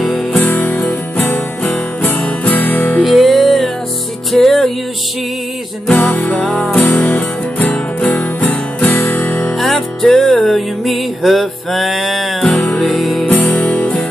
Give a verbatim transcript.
Yeah, she tell you she's an offer after you meet her family.